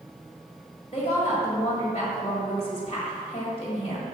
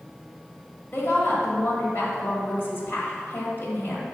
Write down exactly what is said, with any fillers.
They got up and wandered back along Rose's path, hand in hand.